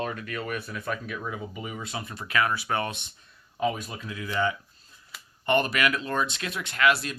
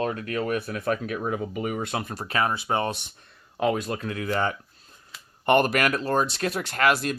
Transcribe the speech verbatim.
to deal with, and if I can get rid of a blue or something for counter spells, always looking to do that. All the Bandit Lords. Skithiryx has the